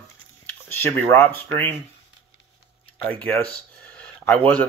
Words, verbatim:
Shibby Rob stream, I guess. I wasn't